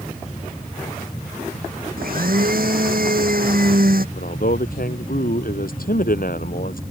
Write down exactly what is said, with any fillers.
But although the kangaroo is as timid an animal as